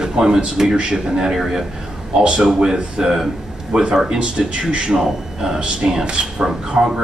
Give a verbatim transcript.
appointments, leadership in that area. Also with, uh, with our institutional uh, stance from Congress.